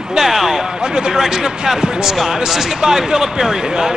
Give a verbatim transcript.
Now, under the direction of Catherine Scott, assisted by Philip Berryhill.